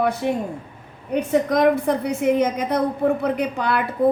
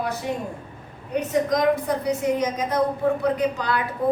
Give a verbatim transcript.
washing it's curved surface area, कहता है ऊपर ऊपर के पार्ट को